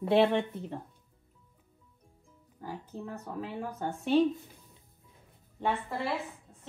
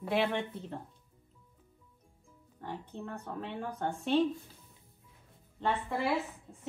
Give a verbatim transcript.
derretido. Aquí más o menos así. Las tres